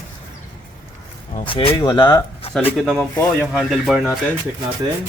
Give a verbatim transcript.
Okay, wala. Sa likod naman po, yung handlebar natin. Check natin.